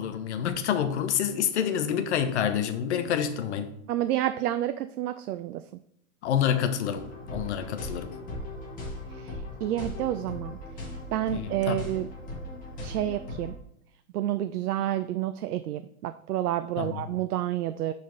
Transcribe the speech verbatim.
olurum yanında. Kitap okurum. Siz istediğiniz gibi kayın kardeşim. Beni karıştırmayın. Ama diğer planlara katılmak zorundasın. Onlara katılırım. Onlara katılırım. İyi hadi o zaman. Ben İyi, e, tamam. şey yapayım. Bunu bir güzel bir nota edeyim. Bak buralar buralar. Tamam. Mudanya'dır,